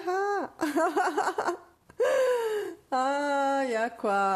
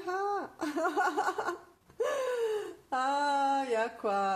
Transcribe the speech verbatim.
Ah, ah, ja, qua.